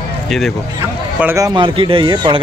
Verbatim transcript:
ये देखो पड़गा मार्केट है, ये पड़गा